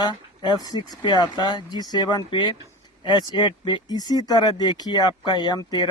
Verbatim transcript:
F six पे आता है, जी सेवन पे, एच एट पे। इसी तरह देखिए आपका एम तेरह